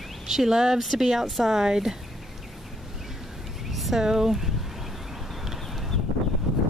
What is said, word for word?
She loves to be outside. So